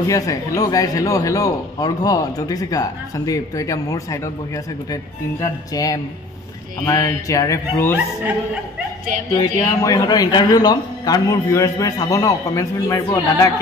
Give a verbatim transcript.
বহি আছে hello' guys hello' hello' অৰ্ঘ জ্যোতিষিকা Sandeep তো এতিয়া মোৰ ছাইডত বহি আছে গোটেই তিনিটা জেম আমাৰ জে আৰ এফ ব্ৰ'জ তো এতিয়া মই ইহঁতৰ ইণ্টাৰভিউ ল'ম কাৰণ মোৰ ভিউৱাৰ্ছবোৰে চাব ন কমেণ্টছ মাৰিব দাদা